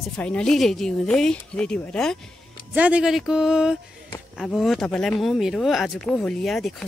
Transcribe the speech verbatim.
चाहिँ finally ready हुँदै ready भएर जाँदै गरेको। अब तपाईँलाई म मेरो आजको होलिया देखाउँछु।